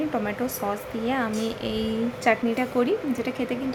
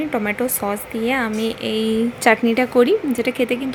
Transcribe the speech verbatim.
tomato sauce দিয়ে আমি এই চাটনিটা করি, যেটা খেতে কিন্তু